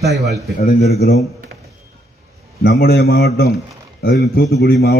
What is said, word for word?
வாழ்த்து அடைந்திருக்கிறோம். நம்முடைய மாவட்டம் அதில் தூத்துக்குடி மாவட்டம்